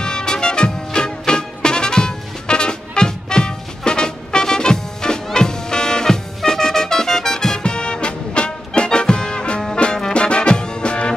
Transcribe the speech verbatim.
(no speech)